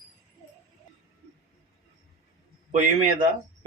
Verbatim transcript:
పొయ్యి మీద